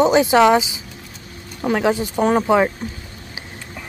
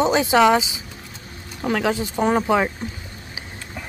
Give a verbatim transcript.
Chipotle sauce. Oh my gosh, it's falling apart.